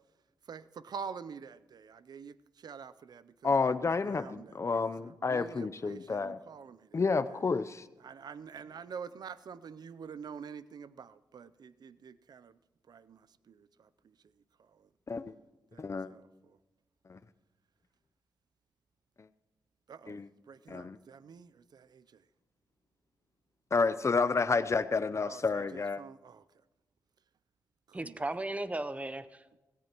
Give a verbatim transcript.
for, for calling me that day. I gave you a shout out for that. Because oh, John, you don't have to. Um, I appreciate that. that. Yeah, of course. I, I, and I know it's not something you would have known anything about, but it, it, it kind of brightened my spirit, so I appreciate you calling. That was helpful. Uh-oh, it's breaking up. Is that me or is that A J? All right, so now that I hijacked that enough, sorry, guys. Oh, okay. He's probably in his elevator.